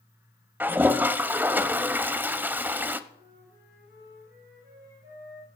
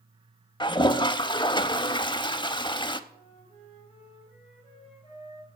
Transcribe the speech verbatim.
(no speech)